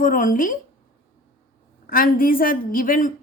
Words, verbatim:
for only, and these are given